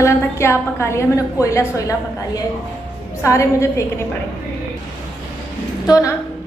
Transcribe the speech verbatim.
Colour था क्या पका लिया मैंने, कोयला सोयला पका लिया है, सारे मुझे फेंकने पड़े। तो ना